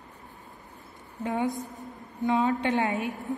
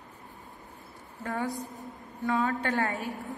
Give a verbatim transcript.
does not like